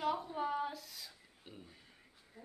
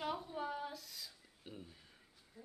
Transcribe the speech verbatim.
Noch was.